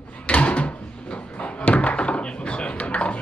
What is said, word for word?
Niepotrzebne.